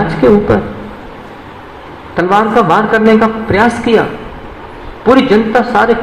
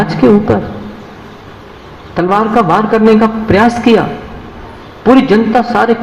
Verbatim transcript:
के ऊपर तलवार का वार करने का प्रयास किया। पूरी जनता, सारे